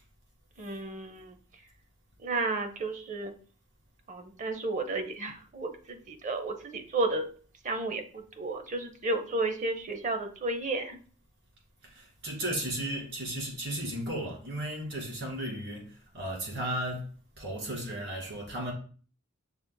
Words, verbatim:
嗯，那就是，哦，但是我的也我自己的我自己做的项目也不多，就是只有做一些学校的作业。这这其实其实其实已经够了，因为这是相对于呃其他投测试人来说，他们